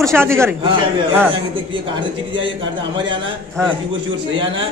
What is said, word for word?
शादी करी हमारे आना गोष्टीवर सही आना